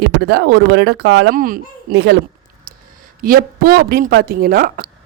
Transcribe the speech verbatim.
இப்படி தான் ஒரு வருட காலம் நிகழும். எப்போ அப்படின்னு பார்த்தீங்கன்னா